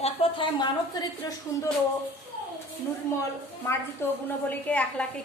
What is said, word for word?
এক কথায় মানব চরিত্র সুন্দর ও নির্মল মার্জিত গুণাবলীকে একলাকে